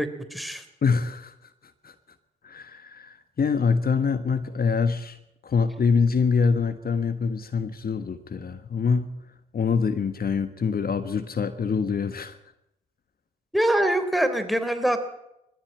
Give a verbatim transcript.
Tek uçuş. Yani aktarma yapmak eğer konaklayabileceğim bir yerden aktarma yapabilsem güzel olurdu ya. Ama ona da imkan yok değil mi? Böyle absürt saatleri oluyor hep. Ya yok yani genelde